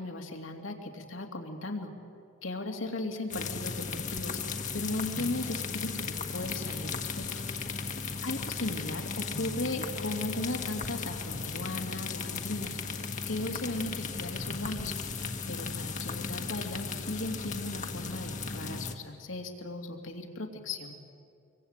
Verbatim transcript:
Nueva Zelanda que te estaba comentando, que ahora se realiza en partidos deportivos, pero mantiene el espíritu de fuerza y de respeto. Algo similar ocurre con algunas danzas afroperuanas o andinas, que hoy se ven en festivales urbanos, pero para quienes las bailan siguen siendo una forma de honrar a sus ancestros o pedir protección.